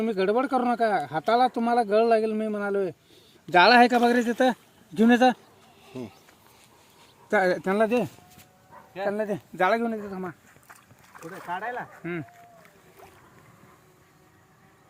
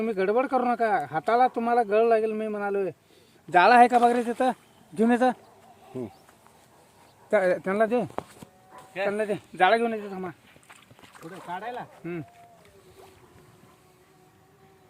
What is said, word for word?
तुम्ही गडबड करू नका, हाताला तुम्हाला गळ लागेल. मी म्हणालोय जाळं आहे का बघरे तिथं घेऊन येतं, त्यांना दे त्यांना दे जाळं घेऊन येते थांबा पुढे काढायला.